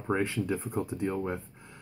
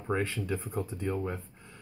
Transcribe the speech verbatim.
operation difficult to deal with.